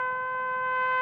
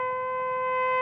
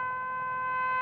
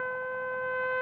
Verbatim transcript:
(no speech)